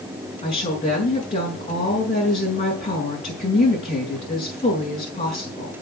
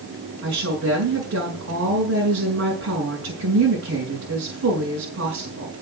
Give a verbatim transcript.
I shall then have done all that is in my power to communicate it as fully as possible.